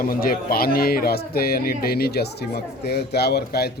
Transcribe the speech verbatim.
म्हणजे पाणी रस्ते आणि ड्रेनेज असते, मग ते त्यावर काय